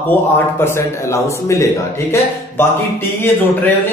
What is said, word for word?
आपको आठ percent allowance मिलेगा। ठीक है, बाकी टी ए जो ट्रेन